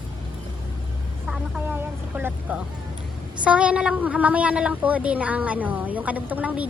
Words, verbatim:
Saan kaya yan si kulot ko? So ayan na lang, mamaya na lang po din ang ano, yung kadugtong ng video.